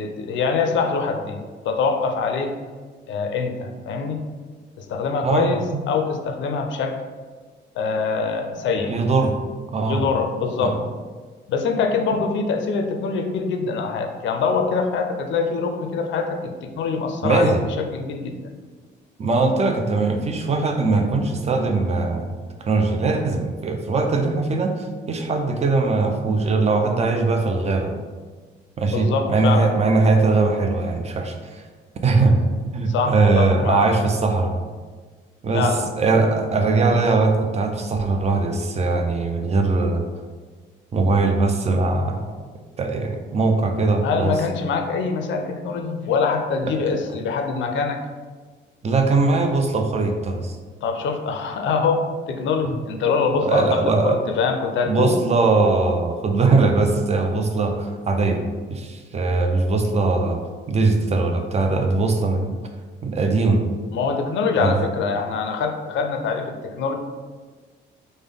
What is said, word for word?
يعني هي سلاح ذو حدين، تتوقف عليك آه انت فاهمني، تستخدمها اه كويس او تستخدمها بشكل آه سيء يضر. اه يضرك بالظبط. بس انت اكيد برضه في تاثير التكنولوجيا كبير جدا على حياتك، يعني دور كده في حياتك هتلاقي في ركن كده في حياتك التكنولوجيا مأثره عليك ما بشكل كبير جدا. ما قلت لك انت ما فيش واحد ما يكونش يستخدم آه، تكنولوجيا. لازم في في الوقت اللي احنا فيه ده مفيش حد كده ما فيهوش، غير لو حد عايش بقى في الغابة. ماشي، مع بالظبط ان حي- مع فعلا. ان حياة الغابة حلوة يعني مش وحشة. صح متفق آه، عايش في معاك. الصحراء. بس فعلا. آه، انا جه عليا اوقات كنت قاعد في الصحراء لوحدي، بس يعني من غير موبايل، بس مع موقع كده هل ما وخلاص. كانش معاك اي مسائل تكنولوجي ولا حتى الجي بي اس اللي بيحدد مكانك؟ لا، كان معايا بوصلة وخريطة بس. طب شوف اهو تكنولوجي، انت لولا البوصله آه، لا، بتاعتك كنت لا، فاهم، كنت هتتوه. بوصلة. خد بالك بس، بوصلة عادية، مش مش بوصلة ديجيتال ولا بتاع ده، دي بوصلة من من قديم. ما هو تكنولوجي على فكره، يعني انا خدت خدنا تعريف التكنولوجي